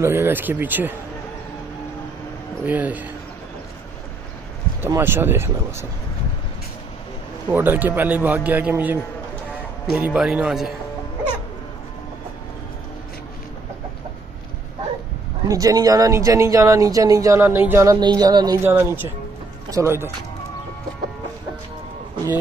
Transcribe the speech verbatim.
लगेगा इसके पीछे। ये तमाशा देखना बस। वो डर के पहले ही भाग गया कि मुझे मेरी बारी ना आ जाए। नीचे नहीं जाना, नीचे नहीं जाना, नीचे नहीं जाना, नहीं जाना, नहीं जाना, नहीं जाना नीचे। चलो इधर।